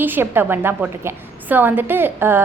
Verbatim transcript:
Shape Durban தான் போட்டிருக்கேன். So வந்துட்டு